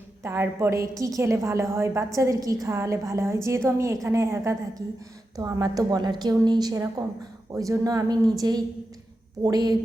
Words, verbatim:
তারপরে কি খেলে ভালো হয়, বাচ্চাদের কি খাওয়ালে ভালো হয়। যেহেতু আমি এখানে একা থাকি তো আমার তো বলার কেউ নেই সেরকম, ওই জন্য আমি নিজেই পড়ে